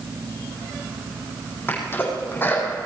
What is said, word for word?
(no speech)